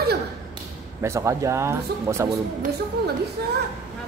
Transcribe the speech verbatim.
aja nggak? Besok aja, nggak usah buru. Besok kok nggak bisa.